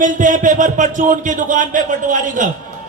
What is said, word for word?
मिलते हैं पेपर परचून की दुकान पे पटवारी का।